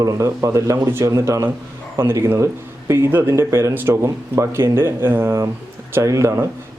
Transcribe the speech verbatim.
ഉണ്ട്. അപ്പോൾ അതെല്ലാം കൂടി ചേർന്നിട്ടാണ് വന്നിരിക്കുന്നത്. അപ്പോൾ ഇത് അതിൻ്റെ പേരൻറ് സ്റ്റോക്കും ബാക്കി അതിൻ്റെ ചൈൽഡാണ്.